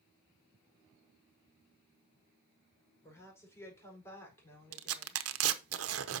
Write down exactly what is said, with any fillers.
Perhaps if you had come back now and again.